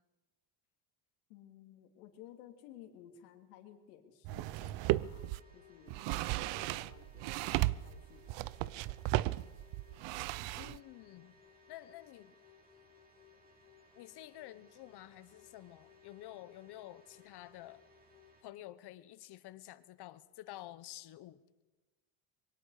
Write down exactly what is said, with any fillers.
嗯，我觉得距离午餐还有点时间，嗯，那那你你是一个人住吗？还是什么？有没有有没有其他的朋友可以一起分享这道这道食物？